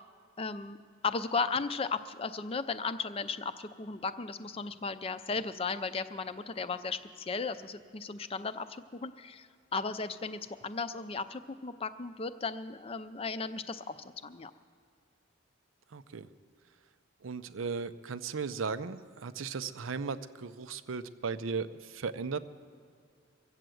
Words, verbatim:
Ähm, aber sogar andere Apf also, ne, wenn andere Menschen Apfelkuchen backen, das muss noch nicht mal derselbe sein, weil der von meiner Mutter, der war sehr speziell. Also, ist jetzt nicht so 'n Standard-Apfelkuchen. Aber selbst wenn jetzt woanders irgendwie Apfelkuchen gebacken wird, dann, ähm, erinnert mich das auch so dran, ja. Ah, okay. Und, äh, kannst du mir sagen, hat sich das Heimatgeruchsbild bei dir verändert?